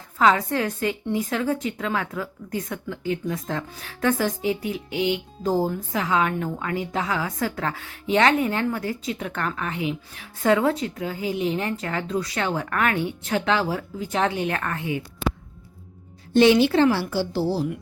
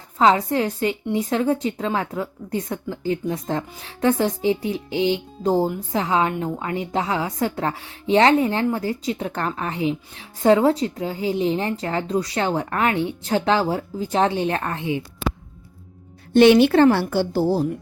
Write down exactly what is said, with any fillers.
फारसे असे निसर्ग चित्र मात्र दिसत येत नसतात. तसंच येथील एक दोन सहा नऊ आणि दहा सतरा या लेण्यांमध्ये चित्रकाम आहे. सर्व चित्र हे लेण्यांच्या दृश्यावर आणि छतावर विचारलेले आहेत. लेणी क्रमांक दोन